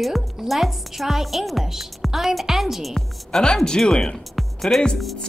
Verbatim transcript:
Let's try English. I'm Angie. And I'm Julian. Today's